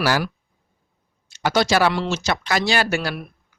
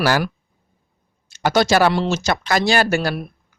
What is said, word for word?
atau cara mengucapkannya dengan